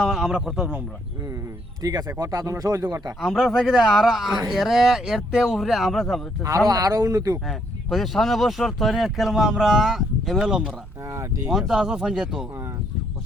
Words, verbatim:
আমরা করতাম আমরা ঠিক আছে কথা তোমরা সহ্য করতা আমরা থাকি আর এরে এরতে উপরে আমরা আরো আরো উন্নতি হ্যাঁ কই সামনে বছর তৈরি খেলবো আমরা এমএল আমরা হ্যাঁ ঠিক আছে অন্ত আছে পঞ্চায়েত